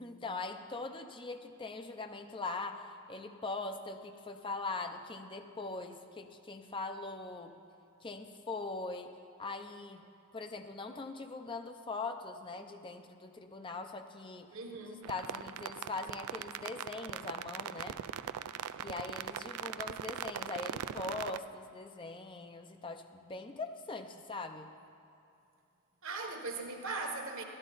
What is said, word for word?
Então, aí todo dia que tem o julgamento lá, ele posta o que que foi falado, quem depois, o que que quem falou, quem foi. Aí, por exemplo, não estão divulgando fotos, né, de dentro do tribunal, só que nos Uhum. Estados Unidos eles fazem aqueles desenhos à mão, né? E aí eles divulgam os desenhos, aí ele posta os desenhos e tal, tipo, bem interessante, sabe? Ai, depois você me passa também.